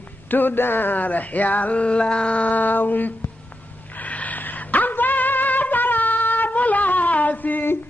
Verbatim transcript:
tuddaara yàlla